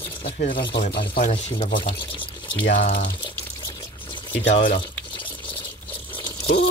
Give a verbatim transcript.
Za chwilę wam powiem, ale fajna zimna woda. Ja... Ideolo.